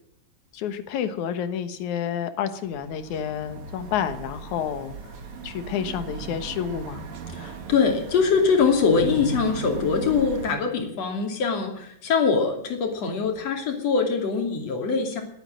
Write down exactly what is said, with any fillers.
就是配合着那些二次元的一些装扮，然后去配上的一些饰物吗？对，就是这种所谓印象手镯，就打个比方，像像我这个朋友，他是做这种乙游类项